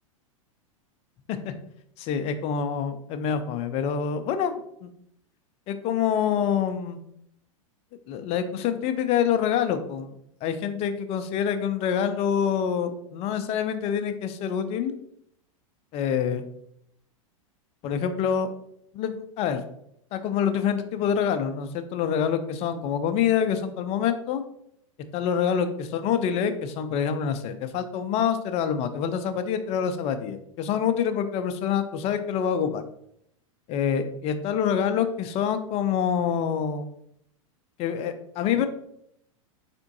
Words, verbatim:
Sí, es como, es medio fome, pero bueno, es como la, la discusión típica de los regalos, po. Hay gente que considera que un regalo no necesariamente tiene que ser útil. eh, Por ejemplo, le- a ver, está como los diferentes tipos de regalos, ¿no es cierto? Los regalos que son como comida, que son para el momento. Están los regalos que son útiles, que son, por ejemplo, no sé, te falta un mouse, te regalo un mouse, te falta zapatillas, te regalo zapatillas. Que son útiles porque la persona, tú sabes que lo va a ocupar. Eh, y están los regalos que son como, que eh, a mí